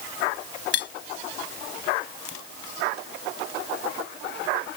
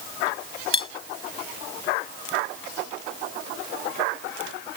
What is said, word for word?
(no speech)